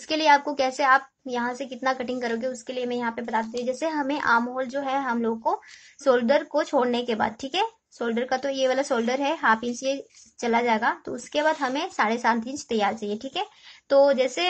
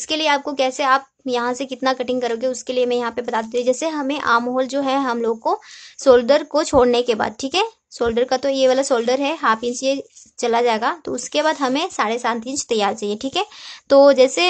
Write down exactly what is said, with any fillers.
इसके लिए आपको कैसे आप यहाँ से कितना कटिंग करोगे उसके लिए मैं यहाँ पे बता देती हूँ। जैसे हमें आर्म होल जो है हम लोग को शोल्डर को छोड़ने के बाद, ठीक है, शोल्डर का तो ये वाला शोल्डर है हाफ इंच ये चला जाएगा, तो उसके बाद हमें साढ़े सात इंच तैयार चाहिए, ठीक है। तो जैसे